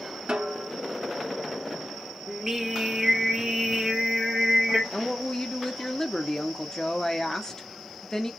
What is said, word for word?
And what will you do with your liberty, Uncle Joe? I asked. Then he